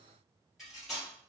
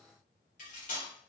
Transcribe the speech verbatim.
(no speech)